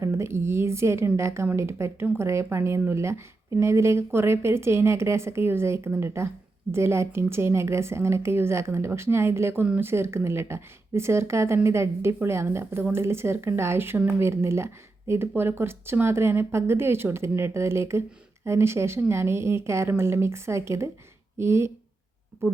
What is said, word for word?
കണ്ടത് ഈസി ആയിട്ട് ഉണ്ടാക്കാൻ വേണ്ടിയിട്ട് പറ്റും, കുറേ പണിയൊന്നുമില്ല. പിന്നെ ഇതിലേക്ക് കുറേ പേര് ചൈന ഗ്രാസ് ഒക്കെ യൂസ് ആക്കുന്നുണ്ട് കേട്ടോ, ജെലാറ്റിൻ, ചൈന ഗ്രാസ് അങ്ങനെയൊക്കെ യൂസ് ആക്കുന്നുണ്ട്. പക്ഷെ ഞാൻ ഇതിലേക്കൊന്നും ചേർക്കുന്നില്ല കേട്ടോ. ഇത് ചേർക്കാതെ തന്നെ ഇത് അടിപൊളിയാകുന്നുണ്ട്. അപ്പോൾ അതുകൊണ്ട് ഇതിൽ ചേർക്കേണ്ട ആവശ്യമൊന്നും വരുന്നില്ല. ഇതുപോലെ കുറച്ച് മാത്രമേ ഞാൻ പകുതി ഒഴിച്ച് കൊടുത്തിട്ടുണ്ട് കേട്ടോ അതിലേക്ക്. അതിന് ശേഷം ഞാൻ ഈ കാരമലിൽ മിക്സ് ആക്കിയത് ഈ